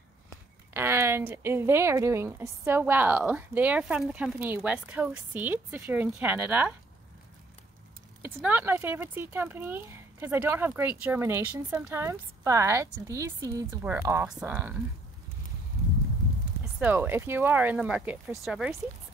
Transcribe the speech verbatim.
And they are doing so well. They are from the company West Coast Seeds, if you're in Canada. It's not my favorite seed company because I don't have great germination sometimes, but these seeds were awesome. So if you are in the market for strawberry seeds,